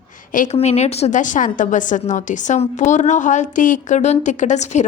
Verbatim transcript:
एक मिनिटसुद्धा शांत बसत नव्हती. संपूर्ण हॉल ती इकडून तिकडंच फिरत